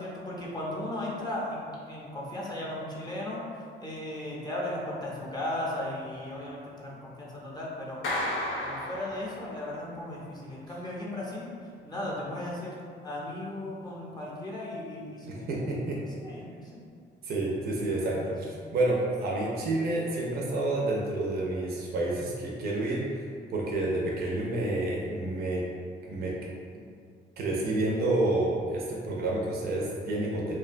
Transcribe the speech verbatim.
Porque cuando uno entra en, en confianza ya con un chileno, eh, te abre las puertas de su casa y, y obviamente entra en confianza total, pero fuera de eso, la verdad es un poco difícil. En cambio aquí en Brasil, nada, te puedes hacer amigo con cualquiera y, y sí, sí, sí. Sí, sí, sí, exacto. Bueno, a mí Chile siempre ha estado dentro de mis países que quiero ir, porque desde pequeño me, me, me crecí viendo este programa que ustedes tienen,